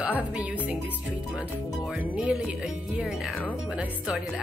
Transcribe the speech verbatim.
I've been using this treatment for nearly a year now. When I started